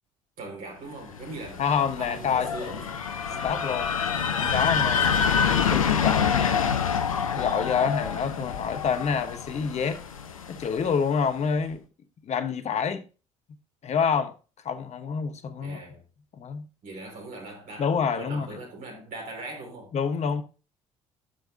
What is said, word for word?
Cần gặp đúng không? Giống như là à, không nè coi stop luôn có không gọi cho hàng đó hỏi tên nào vệ sĩ Z nó chửi tôi luôn không đấy, làm gì phải, hiểu không? Không không có một xuân à, không có. Vậy là nó vẫn là, là đúng rồi đúng rồi, nó cũng là data rác đúng không? Đúng đúng.